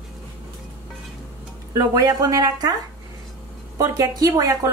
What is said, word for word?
lo voy a poner acá porque aquí voy a colocar